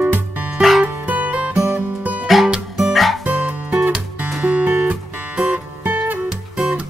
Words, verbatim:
(no speech)